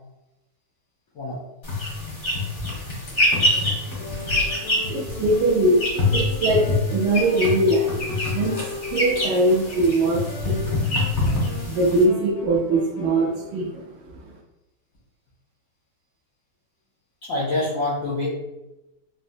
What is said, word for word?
Voilà. It's like another area. Take time to master the basic of the smart speaker. I just want to be